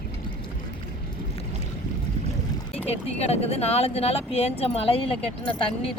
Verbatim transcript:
கெட்டி கிடக்குது. நாலஞ்சு நாளாக பேஞ்ச மழையில் கெட்டின தண்ணி